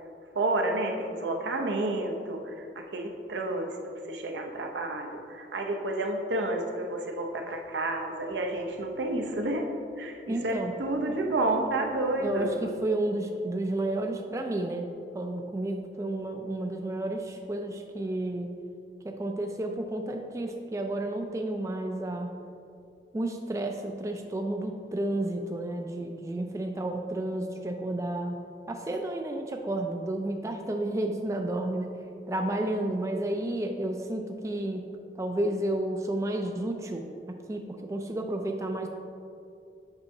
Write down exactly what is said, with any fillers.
fora, né, tem deslocamento, aquele trânsito para você chegar no trabalho, aí depois é um trânsito para você voltar para casa, e a gente não tem isso, né? Isso então, é tudo de bom, tá doido? Eu acho que foi um dos, dos maiores para mim, né? Falando comigo, foi uma, uma das maiores coisas que, que aconteceu por conta disso, porque agora eu não tenho mais a, o estresse, o transtorno do trânsito, né? De, de enfrentar o trânsito, de acordar. A cedo ainda a gente acorda, dormir tarde também a gente ainda dorme, né? Trabalhando, mas aí eu sinto que talvez eu sou mais útil aqui, porque eu consigo aproveitar mais